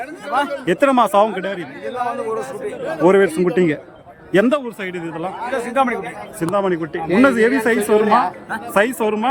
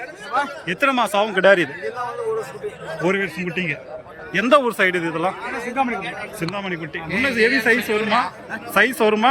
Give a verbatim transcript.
எத்தனை மாதம் ஆகும் கிடாரி இது? ஒரு வருஷம் குட்டிங்க. எந்த ஊர் சைடு இது? இதெல்லாம் சிந்தாமணி குட்டி. சிந்தாமணி குட்டி. இன்னும் ஹெவி சைஸ் வருமா? சைஸ் வருமா?